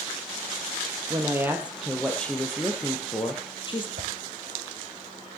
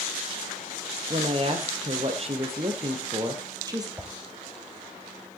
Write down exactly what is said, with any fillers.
When I asked her what she was looking for, she